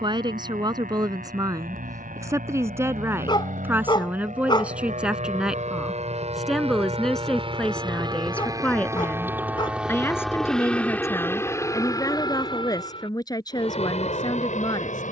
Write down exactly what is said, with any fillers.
quieting Sir Walter Bullivant's mind, except that he's dead right, Prasso, and avoid the streets after nightfall. Stamboul is no safe place nowadays for quiet men. I asked him to name the hotel, and he rattled off a list from which I chose one that sounded modest